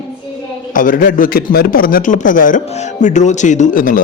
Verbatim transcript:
അവരുടെ അഡ്വക്കേറ്റ്മാർ പറഞ്ഞിട്ടുള്ള പ്രകാരം വിഡ്രോ ചെയ്തു എന്നുള്ളത്.